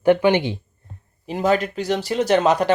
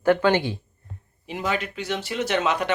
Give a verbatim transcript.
তার মানে কি ইনভার্টেড প্রিজম ছিল যার মাথাটা